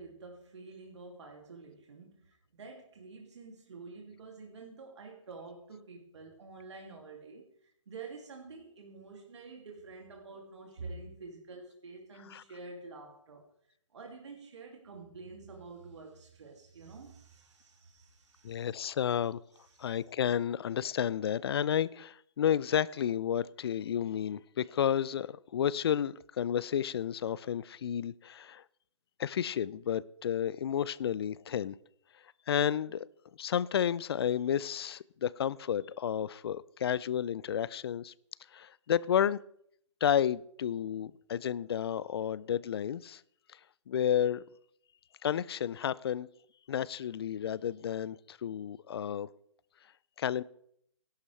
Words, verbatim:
The feeling of isolation that creeps in slowly, because even though I talk to people online all day, there is something emotionally different about not sharing physical space and shared laughter or even shared complaints about work stress, you know? Yes, um, I can understand that, and I know exactly what uh, you mean because uh, virtual conversations often feel efficient but uh, emotionally thin. And sometimes I miss the comfort of uh, casual interactions that weren't tied to agenda or deadlines, where connection happened naturally rather than through a calendar.